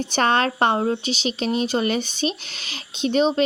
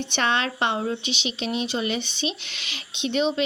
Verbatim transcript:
চার পাউরুটি সেঁকে নিয়ে চলে এসেছি। খিদেও